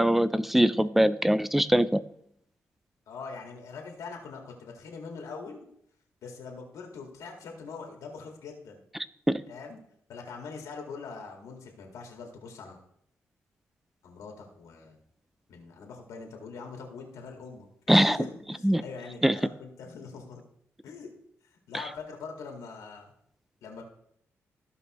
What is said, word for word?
هو تمثيل، خد بالك يعني ما شفتوش تاني ف... اه يعني الراجل ده انا كنا كنت بتخانق منه الاول، بس لما كبرت وبتاع اكتشفت ان هو دمه خفيف جدا. فاهم؟ فلك عمال يساله بيقول له يا منصف ما ينفعش تفضل تبص على مراتك ومن انا باخد بالي انت بقول لي يا عم طب وانت مال امك. ايوه يعني كده كنت لا فاكر برضه لما لما